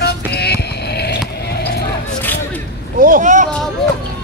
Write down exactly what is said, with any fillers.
Oh!